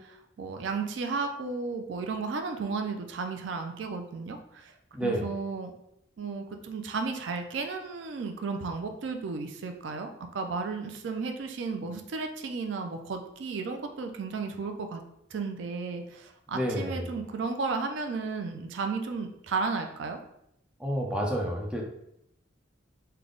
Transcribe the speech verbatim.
뭐 양치하고 뭐 이런 거 하는 동안에도 잠이 잘 안 깨거든요. 네. 그래서 어 그 좀 잠이 잘 깨는 그런 방법들도 있을까요? 아까 말씀해 주신 뭐 스트레칭이나 뭐 걷기 이런 것도 굉장히 좋을 것 같은데 아침에 네. 좀 그런 걸 하면은 잠이 좀 달아날까요? 어 맞아요. 이게